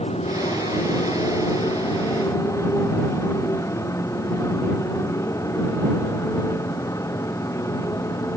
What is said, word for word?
(no speech)